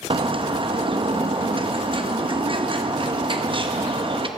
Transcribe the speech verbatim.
(no speech)